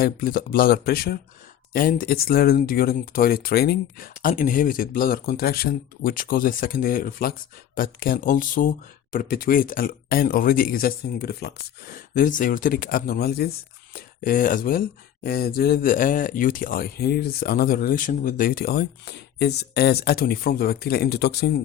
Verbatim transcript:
bladder pressure, and it's learned during toilet training. Uninhibited bladder contraction, which causes secondary reflux, but can also perpetuate an already existing reflux. There is aortic abnormalities uh, as well. Uh, there is a U T I. Here is another relation with the U T I, is as atony from the bacterial endotoxin